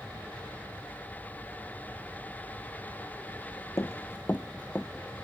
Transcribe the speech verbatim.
(no speech)